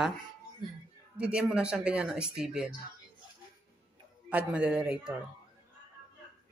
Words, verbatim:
Didiin mo na siyang ganyan ng Steven. Add moderator.